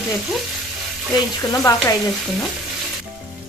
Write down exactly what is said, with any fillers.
రేపు వేయించుకుందాం, బాగా ఫ్రై చేసుకుందాం.